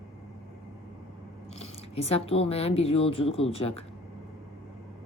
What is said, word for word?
Hesapta olmayan bir yolculuk olacak.